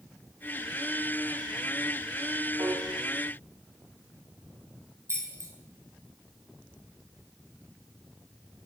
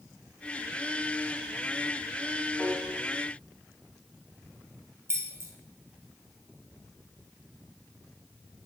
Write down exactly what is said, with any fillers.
(no speech)